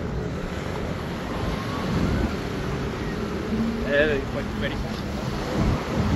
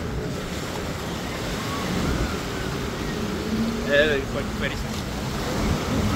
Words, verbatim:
Yeah, it's like very fast.